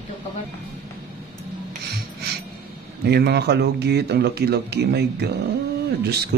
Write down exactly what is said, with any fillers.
Ayan mga kalugit, ang laki-laki, my God. Diyos ko.